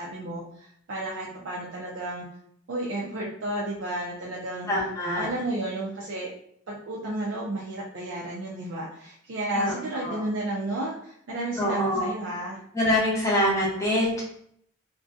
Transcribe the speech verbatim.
sabi mo, para kahit papaano talagang, uy, effort 'to, 'di ba, na talagang Tama. alam mo 'yun, yung kasi 'pag utang na loob mahirap bayaran 'yun, 'di ba? Kaya siguro gano'n Oo. na lang 'no? Maraming salamat Oo. sa'yo, ha. Maraming salamat din.